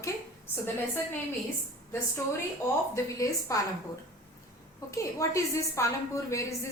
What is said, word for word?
Okay, so the lesson name is The Story of the Village Palampur. Okay, what is this Palampur? Where is this